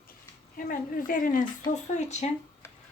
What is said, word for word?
Hemen üzerinin sosu için